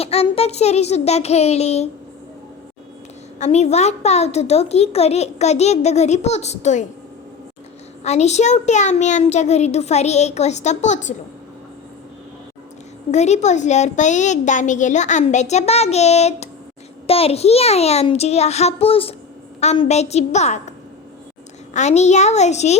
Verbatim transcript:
अंताक्षरी सुद्धा खेळली. आम्ही वाट पाहत होतो की कधी कधी एकदा घरी पोचतोय. आणि शेवटी आम्ही आमच्या घरी दुपारी एक वाजता पोचलो. घरी पोचल्यावर पहिले एकदा आम्ही गेलो आंब्याच्या बागेत. तर ही आहे आमची हापूस आंब्याची बाग. आणि यावर्षी